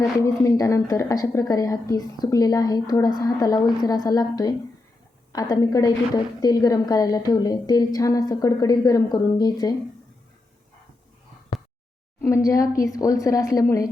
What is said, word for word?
पंधरा ते वीस मिनिटानंतर अशा प्रकारे हा किस सुकलेला आहे. थोडासा हाताला ओलसर असा लागतोय. आता मी कढईत इथं तेल गरम करायला ठेवले. तेल छान असं कडकडीत गरम करून घ्यायचं आहे, म्हणजे हा किस ओलसर असल्यामुळे